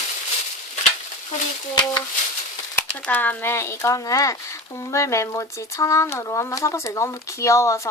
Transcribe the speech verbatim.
그리고 그 다음에 이거는 동물 메모지 천 원으로 한번 사봤어요. 너무 귀여워서